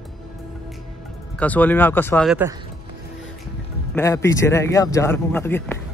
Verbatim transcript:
कसौली में आपका स्वागत है। मैं पीछे रह गया, अब जा रहा हूँ आगे।